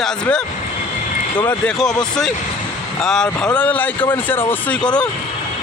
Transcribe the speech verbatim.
আসবে, তোমরা দেখো অবশ্যই। আর ভালো লাগলে লাইক কমেন্ট শেয়ার অবশ্যই করো।